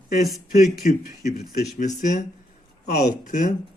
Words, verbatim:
S P küp hibritleşmesi altı